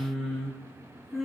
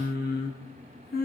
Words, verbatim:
(no speech)